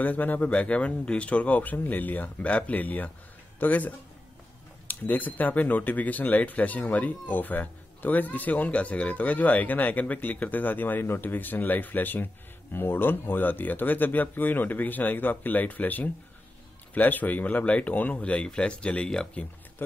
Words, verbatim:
तो गैस मैंने यहाँ पे बैकअप एंड रिस्टोर का ऑप्शन ले लिया, ऐप ले लिया। तो गैस देख सकते हैं यहाँ पे नोटिफिकेशन लाइट फ्लैशिंग हमारी ऑफ है। तो गैस इसे ऑन कैसे करें? तो गैस जो आइकन आइकन पे क्लिक करते साथ ही हमारी notification light flashing mode on हो जाती है। तो गैस जब भी आपकी कोई नोटिफिकेशन आएगी तो आपकी लाइट फ्लैशिंग फ्लैश होगी, मतलब लाइट ऑन हो जाएगी, फ्लैश जलेगी आपकी।